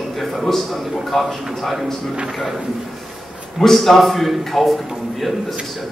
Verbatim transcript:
und der Verlust an demokratischen Beteiligungsmöglichkeiten muss dafür in Kauf genommen werden. Das ist ja